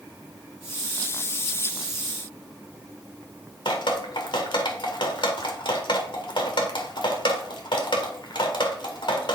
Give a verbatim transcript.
(no speech)